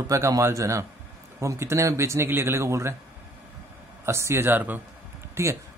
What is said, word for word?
रुपए का माल जो है ना वो हम कितने में बेचने के लिए अगले को बोल रहे हैं, अस्सी हजार रुपये। ठीक है,